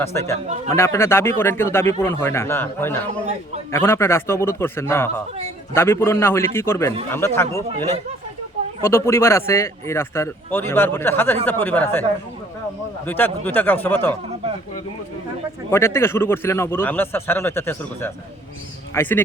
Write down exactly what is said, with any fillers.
রাস্তাটা মানে আপনারা দাবি করেন কিন্তু দাবি পূরণ হয় না। না হয় না। এখন আপনারা রাস্তা অবরোধ করছেন না? দাবি পূরণ না হইলে কি করবেন? আমরা থাকবো এখানে। কত পরিবার আছে এই রাস্তার? পরিবার বলতে হাজার হাজার পরিবার আছে। দুইটা দুইটা গাঁও সব তো। কয়টার থেকে শুরু করছিলেন অবরোধ? আমরা সাড়ে নয়টা থেকে শুরু করছি। আইসিনি